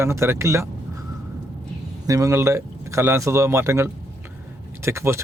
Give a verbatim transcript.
അങ്ങ് തിരക്കില്ല. നിയമങ്ങളുടെ കാലാനുസൃത മാറ്റങ്ങൾ, ചെക്ക് പോസ്റ്റ്